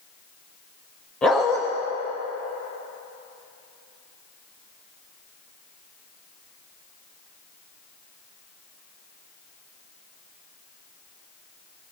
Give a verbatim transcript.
(no speech)